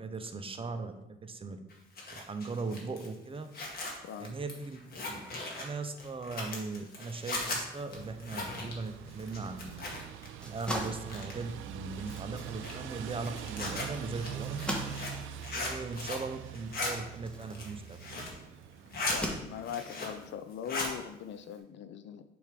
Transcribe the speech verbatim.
كده ترسم الشعر، بعد كده ترسم الحنجرة والبق وكده، يعني هي دي. أنا يا اسطى يعني أنا شايف يا اسطى إن إحنا تقريبا اتكلمنا عن أغلب يا اسطى المواضيع المتعلقة بالفن واللي ليها علاقة بالبني آدم وإزاي يطورها، وإن شاء الله ممكن نطور الفن بتاعنا في المستقبل. معاك يا صاحبي إن شاء الله، وربنا يسهل الدنيا بإذن الله.